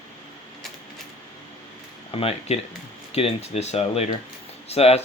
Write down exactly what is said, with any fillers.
I might get get into this uh, later. So as